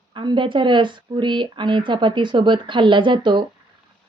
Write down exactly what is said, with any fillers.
आंब्याचा रस पुरी आणि चपातीसोबत खाल्ला जातो.